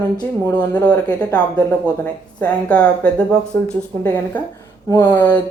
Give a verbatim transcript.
నుంచి మూడు వందల వరకు అయితే టాప్ ధరలో పోతున్నాయి. ఇంకా పెద్ద బాక్సులు చూసుకుంటే కనుక